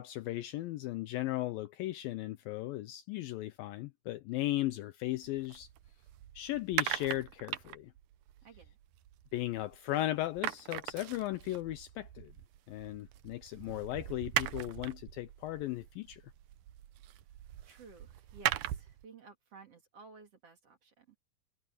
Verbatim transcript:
observations and general location info is usually fine, but names or faces should be shared carefully. I get it. Being upfront about this helps everyone feel respected and makes it more likely people want to take part in the future. True. Yes. Being upfront is always the best option.